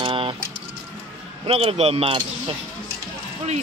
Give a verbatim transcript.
Uh, we're not going to go mad.